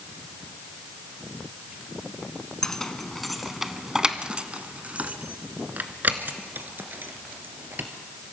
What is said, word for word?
(no speech)